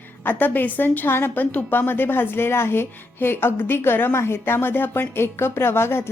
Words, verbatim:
आता बेसन छान आपण तुपामध्ये भाजलेलं आहे, हे अगदी गरम आहे, त्यामध्ये आपण एक कप रवा घातला